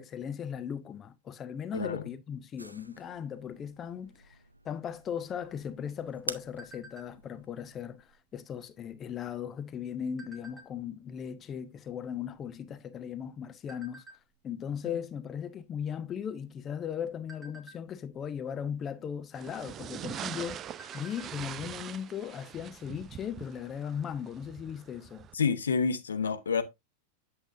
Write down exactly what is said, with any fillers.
excelencia es la lúcuma, o sea, al menos de lo que Claro. yo he conocido, me encanta porque es tan, tan pastosa que se presta para poder hacer recetas, para poder hacer estos eh, helados que vienen, digamos, con leche, que se guardan en unas bolsitas que acá le llamamos marcianos. Entonces, me parece que es muy amplio y quizás debe haber también alguna opción que se pueda llevar a un plato salado, porque, por ejemplo, vi en algún momento hacían ceviche, pero le agregaban mango, no sé si viste eso. Sí, sí he visto, no, de verdad.